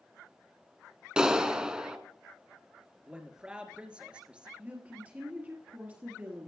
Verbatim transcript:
When the proud princess... You have continued your course civility.